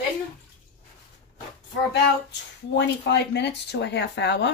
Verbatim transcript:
for about twenty-five minutes to a half hour.